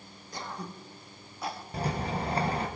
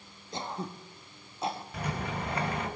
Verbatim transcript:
(no speech)